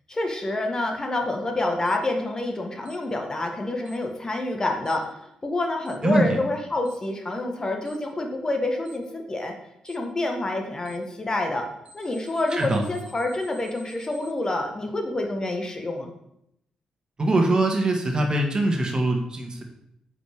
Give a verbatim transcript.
确实，那看到混合表达变成了一种常用表达，肯定是很有参与感的。不过呢，很没问题。多人都会好奇常用词儿究竟会不会被收进词典，这种变化也挺让人期待的。那你说，如果这是的，些词儿真的被正式收录了，你会不会更愿意使用啊？如果说这些词它被正式收录进词